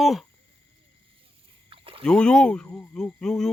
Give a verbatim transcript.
อยู่อยู่อยู่อยู่อยู่